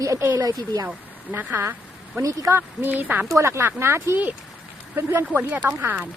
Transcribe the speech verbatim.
ดี เอ็น เอ เลยทีเดียวนะคะวันนี้กิ๊กก็มีสามตัวหลักๆนะที่เพื่อนๆควรที่จะต้องทาน